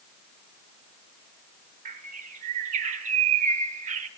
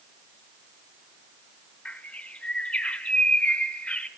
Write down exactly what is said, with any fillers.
(no speech)